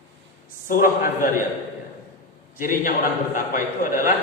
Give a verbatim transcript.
surah Az-Zariyat. Cirinya orang bertakwa itu adalah